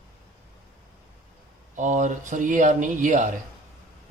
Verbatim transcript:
और सर ये आर नहीं, ये आर है।